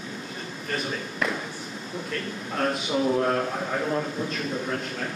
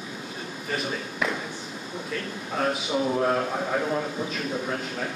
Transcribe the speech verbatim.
Désolé. Okay, uh, so uh, I, I don't want to put you in the French neck.